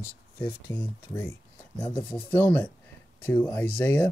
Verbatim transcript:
fifteen three. Now the fulfillment to Isaiah